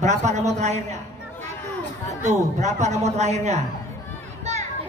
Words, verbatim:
Berapa nomor terakhirnya? Satu. Berapa nomor terakhirnya?